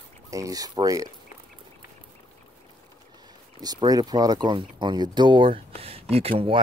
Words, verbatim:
and you spray it. You spray the product on, on your door. You can wipe